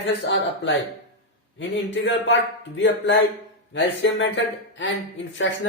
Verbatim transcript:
methods are applied. In integral part, we apply L C M method, and in fractional